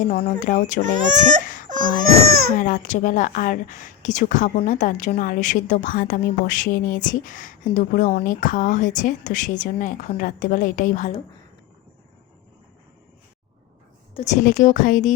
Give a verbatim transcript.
ননদরাও চলে গেছে। আর রাত্রেবেলা আর কিছু খাবো না, তার জন্য আলু সিদ্ধ ভাত আমি বসিয়ে নিয়েছি। দুপুরে অনেক খাওয়া হয়েছে, তো সেই জন্য এখন রাত্রেবেলা এটাই ভালো। তো ছেলেকেও খাইয়ে দিই।